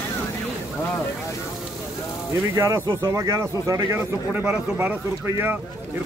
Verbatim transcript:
हाँ ये भी ग्यारह सौ, सवा ग्यारह सौ, साढ़े ग्यारह सौ, पौने बारह सौ, बारह सौ रुपया।